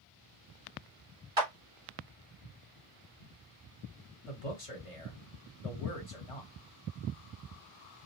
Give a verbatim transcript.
The books are there, the words are not.